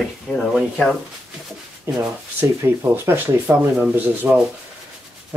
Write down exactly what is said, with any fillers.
You know, when you can't, you know, see people, especially family members as well.